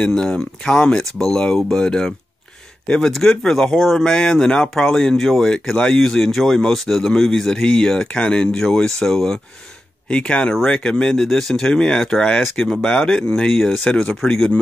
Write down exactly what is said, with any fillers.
in the comments below, but uh, if it's good for the horror man, then I'll probably enjoy it, because I usually enjoy most of the movies that he uh, kind of enjoys. So uh, he kind of recommended this one to me after I asked him about it, and he uh, said it was a pretty good movie.